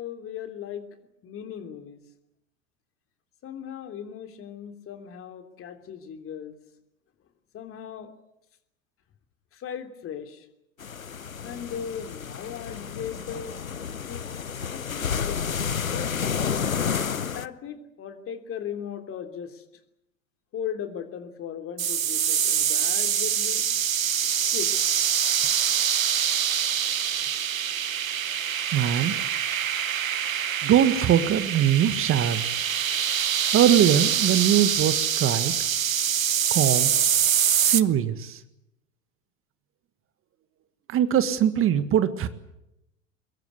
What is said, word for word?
were like mini movies. Some have emotions, some have catchy jiggles, somehow felt fresh. And uh, now I get uh, skip, skip it again. Tap it or take a remote or just hold a button for one to three seconds. The ad will be skipped. And don't forget the news channels. Earlier, the news was straight, calm, serious. Anchors simply reported